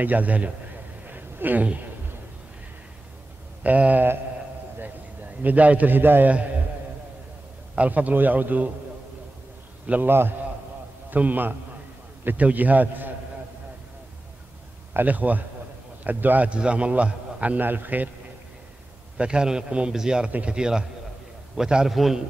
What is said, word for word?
إجازة له. آه بداية الهداية الفضل يعود لله ثم للتوجيهات الإخوة الدعاة جزاهم الله عنا ألف خير، فكانوا يقومون بزيارة كثيرة، وتعرفون